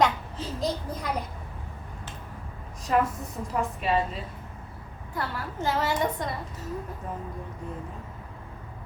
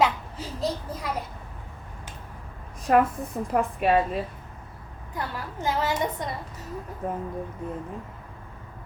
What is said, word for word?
Ben. İlk Nihal'e. Şanslısın, pas geldi. Tamam. Ne var da sıra? Döndür diyelim.